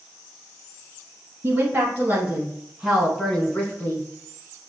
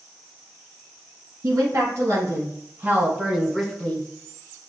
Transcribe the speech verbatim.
He went back to London, Hal burning briskly.